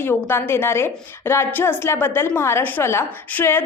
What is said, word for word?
योगदान देणारे राज्य असल्याबद्दल महाराष्ट्राला श्रेय